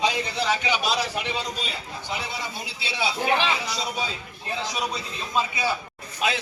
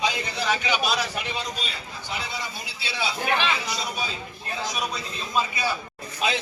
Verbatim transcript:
एक हजार अकरा बारा साडेबारा रुपये साडेबारा पावणे तेरा तेराशे रुपये तेराशे रुपये मार्क्या